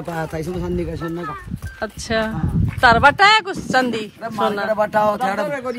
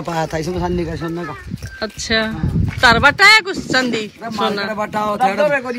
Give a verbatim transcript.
पाया था इसमें चांदी का सोने का। अच्छा तार बटा है कुछ चांदी सोना बटा होता है।